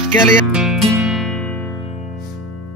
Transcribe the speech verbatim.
Kelly.